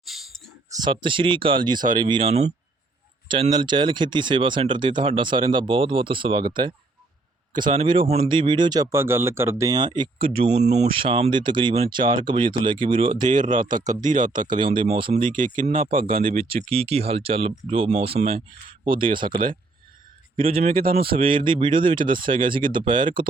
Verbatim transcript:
ਸਤਿ ਸ਼੍ਰੀ ਅਕਾਲ ਜੀ ਸਾਰੇ ਵੀਰਾਂ ਨੂੰ। ਚੈਨਲ ਚਹਿਲ ਖੇਤੀ ਸੇਵਾ ਸੈਂਟਰ ਤੇ ਤੁਹਾਡਾ ਸਾਰਿਆਂ ਦਾ ਬਹੁਤ ਬਹੁਤ ਸਵਾਗਤ ਹੈ। ਕਿਸਾਨ ਵੀਰੋ, ਹੁਣ ਦੀ ਵੀਡੀਓ 'ਚ ਆਪਾਂ ਗੱਲ ਕਰਦੇ ਹਾਂ ਇੱਕ ਜੂਨ ਨੂੰ ਸ਼ਾਮ ਦੇ ਤਕਰੀਬਨ ਚਾਰ ਕੁ ਵਜੇ ਤੋਂ ਲੈ ਕੇ ਵੀਰੋ ਦੇਰ ਰਾਤ ਤੱਕ ਅੱਧੀ ਰਾਤ ਤੱਕ ਦੇ ਆਉਂਦੇ ਮੌਸਮ ਦੀ ਕਿ ਕਿੰਨਾ ਭਾਗਾਂ ਦੇ ਵਿੱਚ ਕੀ ਕੀ ਹਲਚਲ ਜੋ ਮੌਸਮ ਹੈ ਉਹ ਦੇ ਸਕਦਾ ਹੈ। ਵੀਰੋ, ਜਿਵੇਂ ਕਿ ਤੁਹਾਨੂੰ ਸਵੇਰ ਦੀ ਵੀਡੀਓ ਦੇ ਵਿੱਚ ਦੱਸਿਆ ਗਿਆ ਸੀ ਕਿ ਦੁਪਹਿਰ ਕੁ